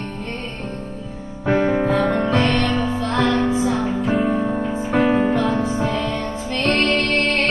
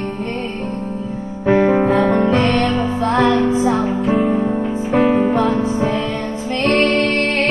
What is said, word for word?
never find someone who understands me.